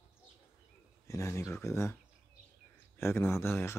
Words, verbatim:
هنا هنقرا كده يا جناح ده يا